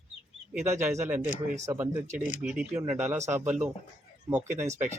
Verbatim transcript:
ਇਹਦਾ ਜਾਇਜ਼ਾ ਲੈਂਦੇ ਹੋਏ ਸੰਬੰਧਿਤ ਜਿਹੜੇ ਬੀ ਡੀ ਪੀ ਓ ਨਡਾਲਾ ਸਾਹਿਬ ਵੱਲੋਂ ਮੌਕੇ ਦਾ ਇੰਸਪੈਕਸ਼ਨ